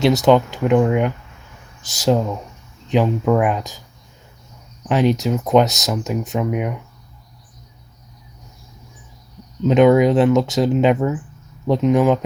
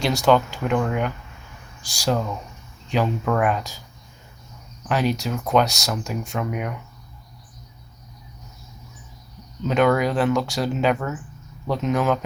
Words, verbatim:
begins talking to Midoriya. So, young brat, I need to request something from you. Midoriya then looks at Endeavor, looking him up